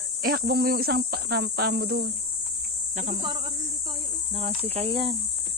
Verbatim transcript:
Eh, hakbong mo yung isang rampa mo doon. Naka, parang ano hindi kaya eh. Nakasi kaya yan.